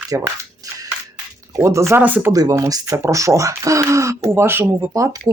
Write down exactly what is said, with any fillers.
От зараз і подивимось, це про що у вашому випадку.